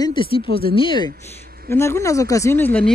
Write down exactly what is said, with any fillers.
Diferentes tipos de nieve. En algunas ocasiones la nieve